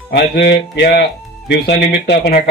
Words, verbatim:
आज या दिवसानिमित्त आपण हा